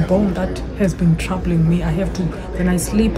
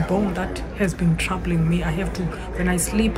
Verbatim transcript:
bone that has been troubling me. I have to, when I sleep,